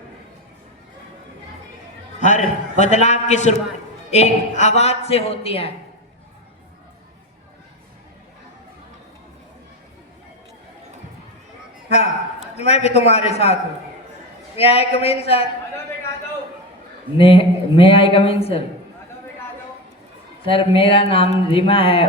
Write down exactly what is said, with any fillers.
हर बदलाव की शुरुआत एक आवाज से होती है। हाँ, मैं भी तुम्हारे साथ हूँ। May I come in, sir? May I come in, sir? Sir, मेरा नाम रीमा है